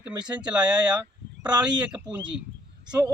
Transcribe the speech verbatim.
Commission ਚਲਾਇਆ ਆ ਪਰਾਲੀ ਇੱਕ ਪੂੰਜੀ। ਸੋ